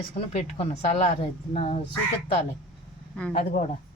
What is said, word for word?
వేసుకుని పెట్టుకున్నా చల్లారి చూపిస్తాలే అది కూడా